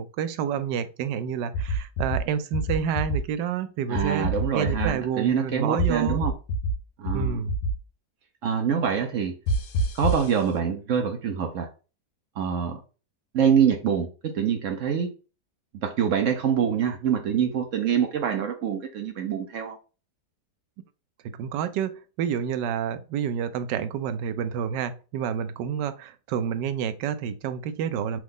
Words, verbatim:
Một cái show âm nhạc chẳng hạn như là, ờ, "Em Xinh Say Hi" này kia đó, thì mình sẽ À, đúng nghe rồi những cái ha, bài kiểu như, buồn nó rồi mình kéo bỏ mood vô. lên, đúng hông? Ờ. Ừm. Ờ, nếu vậy á thì có bao giờ mà bạn rơi vào cái trường hợp là, ờ, đang nghe nhạc buồn, cái tự nhiên cảm thấy mặc dù bạn đang không buồn nha, nhưng mà tự nhiên vô tình nghe một cái bài nào đó buồn, cái tự nhiên bạn buồn theo hông? Thì cũng có chứ, ví dụ như là ví dụ như là tâm trạng của mình thì bình thường ha, nhưng mà mình cũng, ơ thường mình nghe nhạc á thì trong cái chế độ là